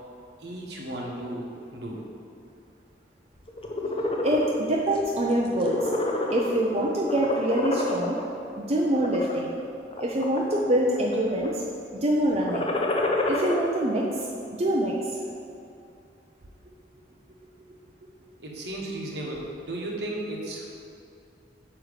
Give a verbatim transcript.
each one to do? It depends on your goals. If you want to get really strong, do more lifting. If you want to build endurance, do more running. If you want to mix, do a mix. It seems reasonable. Do you think it's